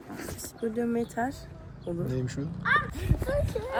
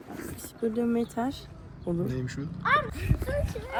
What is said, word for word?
Psikolometre olur. Neymiş o?